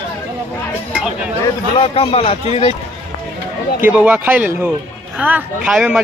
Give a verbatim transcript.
Blog कम बना चीनी के बउआ खाई ले हो। हाँ खाए में